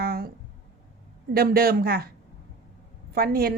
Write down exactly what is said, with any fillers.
เดิมๆค่ะฝันเห็น